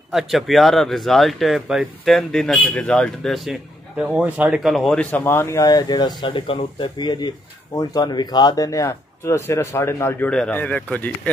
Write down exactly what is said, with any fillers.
अच्छा प्यारा रिजल्ट है भाई, तीन दिन रिजल्ट देसी तो उही साढ़े कल होर ही समान ही आया जो साढ़े कल उत्ते पी है जी, उही तुहानू विखा देने, तो सिर्फ साढ़े नाल जुड़े रहो। देखो जी